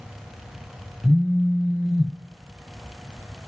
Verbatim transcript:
(no speech)